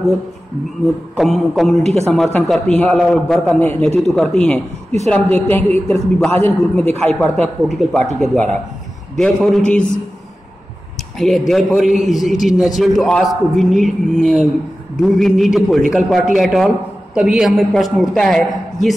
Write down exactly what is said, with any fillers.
Community का समर्थन करती हैं, अलग अलग वर्ग का नेतृत्व करती हैं। इस तरह हम देखते हैं कि एक तरह से विभाजन ग्रुप में दिखाई पड़ता है पॉलिटिकल पार्टी के द्वारा। Therefore it is therefore it is natural to ask we need do we need a political party at all. तब ये हमें प्रश्न उठता है ये